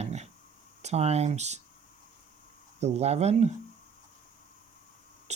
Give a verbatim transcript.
times eleven